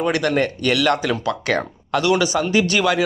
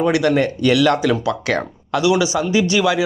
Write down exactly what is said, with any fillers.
മറുപടി തന്നെ എല്ലാത്തിലും പക്കയാണ്. അതുകൊണ്ട് സന്ദീപ് ജി വാര്യർ